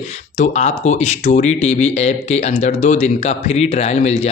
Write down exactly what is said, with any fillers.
तो आपको story TV app के अंदर दो दिन का फ्री ट्रायल मिल जाए।